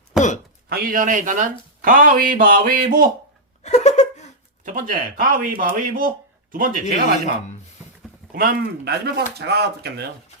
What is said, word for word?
끝! 하기 전에 일단은 가위바위보! 첫 번째 가위바위보! 두 번째 제가 마지막. 그만 마지막 봐서 제가 듣겠네요.